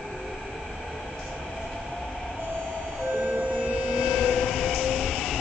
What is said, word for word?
(no speech)